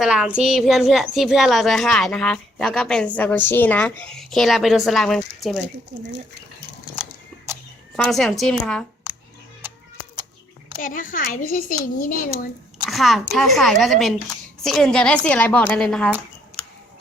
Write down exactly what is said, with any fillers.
สลามที่เพื่อนเพื่อนที่เพื่อนเราจะขายนะคะแล้วก็เป็นซากุชินะเคเราไปดูสลามกันเจ็บเลยฟังเสียงจิ้มนะคะแต่ถ้าขายไม่ใช่สีนี้แน่นอนค่ะถ้าขายก็จะเป็นสีอื่นจะได้สีอะไรบอกได้เลยนะคะ